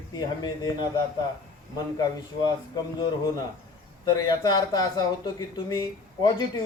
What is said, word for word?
व्यक्ती हमें देना दाता, मन का विश्वास कमजोर होना, तर याचा अर्थ असा होतो की तुम्ही पॉझिटिव्ह